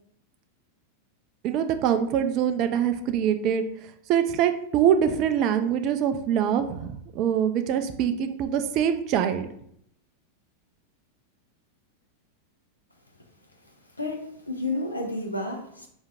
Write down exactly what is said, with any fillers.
you know the comfort zone that I have created. So it's like two different languages of love, uh, which are speaking to the same child. But you know, Adiba,